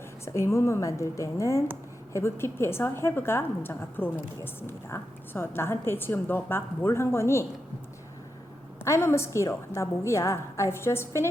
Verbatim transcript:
그래서 의문문 만들 때는 have pp에서 have가 문장 앞으로 오면 되겠습니다. 그래서 나한테 지금 너 막 뭘 한 거니? I'm a mosquito. 나 모기야. I've just finished